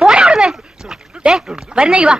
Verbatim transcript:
വരുന്നേ വാ.